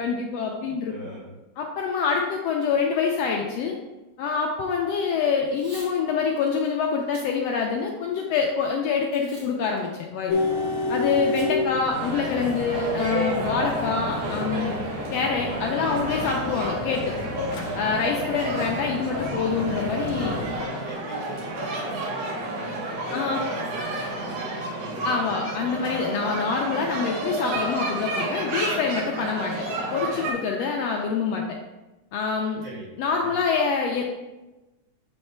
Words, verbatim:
கண்டிப்பா அப்டின்ட்டு இருக்கும். அப்புறமா அடுத்து கொஞ்சம் ரெண்டு வயசு ஆயிடுச்சு. அ அப்போ வந்து இன்னமும் இந்த மாரி கொஞ்சம் கொஞ்சமா குடுத்தா சரி வராதுன்னு, கொஞ்சம் பெ கொஞ்சம் எடுத்து எடுத்து குடுக்க ஆரம்பிச்சேன் வாய். அது வெண்டைக்கா, உருளைக்கிழங்கு, அ வாழைக்கா, அம் கேரட் அதெல்லாம் அவங்களே சாப்ட்டுருவாங்க கேட்டு. அ ரைஸ் கூட எனக்கு வேண்டாம். இது மட்டும் போதுன்ற மாரி ஆ. ஆமா. அந்த மாரி நான் நார்மலா நம்ம எப்படி சாப்பிடுறோமோ அப்படிதான் குடுப்பேன். டீப் ஃப்ரை மட்டும் பண்ண மாட்டேன். பொரிச்சு குடுக்கறத நான் விரும்ப மாட்டேன். ஆம் சரி. நார்மலா எ எ